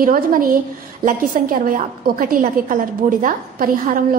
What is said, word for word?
ఈ రోజు మరి లక్కీ సంఖ్య అరవై ఒకటి లక్కీ కలర్ బూడిద పరిహారంలో